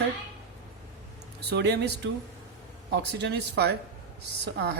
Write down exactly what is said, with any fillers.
sodium is two, oxygen is five, uh,